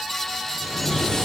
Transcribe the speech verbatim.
(no speech)